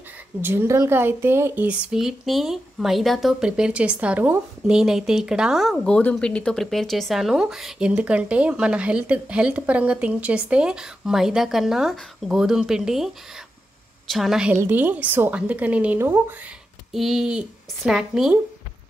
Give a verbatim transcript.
జనరల్గా అయితే ఈ స్వీట్ని మైదాతో ప్రిపేర్ చేస్తారు. నేనైతే ఇక్కడ గోధుమ పిండితో ప్రిపేర్ చేశాను. ఎందుకంటే మన హెల్త్ హెల్త్ పరంగా థింక్ చేస్తే మైదా కన్నా గోధుమ పిండి చాలా హెల్దీ. సో అందుకని నేను ఈ స్నాక్ని